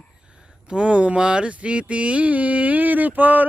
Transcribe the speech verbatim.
তোমার স্মৃতির পর